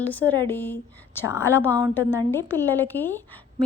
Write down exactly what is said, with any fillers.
పులుసు రెడీ. చాలా బాగుంటుందండి పిల్లలకి